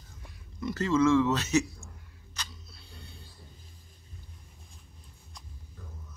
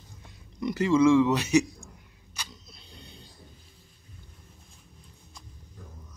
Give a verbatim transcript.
People lose weight.